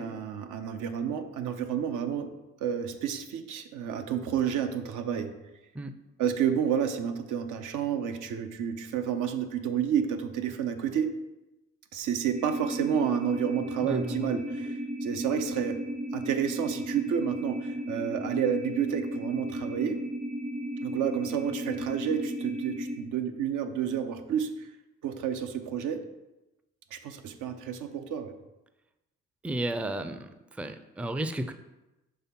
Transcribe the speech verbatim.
Un un environnement un environnement vraiment, heu, spécifique, heu, à ton projet, à ton travail. Mmh. Parce que bon, voilà, si maintenant tu es dans ta chambre et que tu tu tu fais la formation depuis ton lit et que tu as ton téléphone à côté, c'est c'est pas forcément un environnement de travail Ouais. optimal. C'est c'est vrai que ce serait intéressant si tu peux maintenant, heu, aller à la bibliothèque pour vraiment travailler. Donc là, comme ça, au moins, tu fais le trajet, tu te te tu te donnes une heure, deux heures, voire plus, pour travailler sur ce projet. Je pense que ce serait super intéressant pour toi, ouais. Et hem, enfin, un risque que